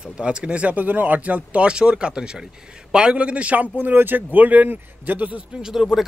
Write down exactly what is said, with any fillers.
তো আজকে নিয়েছি আপনাদের জন্য অরিজিনাল তসর কাতানি শাড়ি। পাড়গুলো কিন্তু সম্পূর্ণ রয়েছে গোল্ডেন যেহেতু স্প্রিং সুতোর উপরে